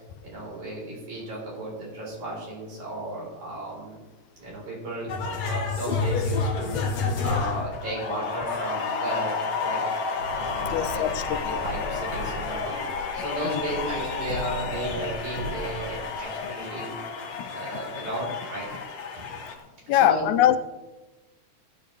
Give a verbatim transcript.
You know, if, if we talk about the dress washings, or um, you know, people uh, nowadays used to uh, take water from well, right, uh, Yes, like in the absolutely. bigger cities and all. So those days, if they are very dirty, they actually leave uh, the door, right? Yeah, and So also